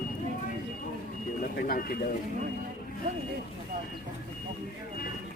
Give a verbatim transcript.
เดี๋ยวเราไปนั่งที่เดิม